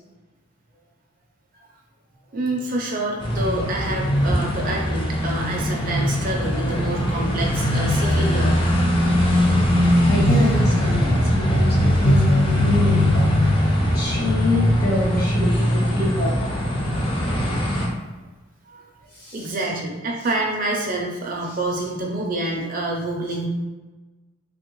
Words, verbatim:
Mm, for sure, though I have uh, to admit, uh, I sometimes struggle with the more complex uh, civil law. I can understand sometimes it feels like really uh, she though she would give up. Exactly. I find myself uh, pausing the movie and uh, googling